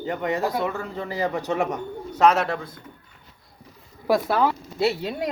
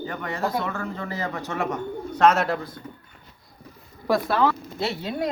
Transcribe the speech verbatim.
ஏப்பா எதை சொல்றேன்னு சொன்னீங்கப்பா சொல்லப்பா. சாதா டபுள்ஸ் இப்போ சா டேய் என்ன